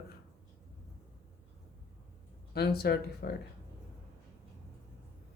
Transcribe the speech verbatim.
uncertified.